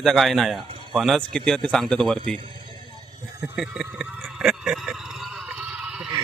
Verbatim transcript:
काय नाही फणस किती ते सांगतात वरती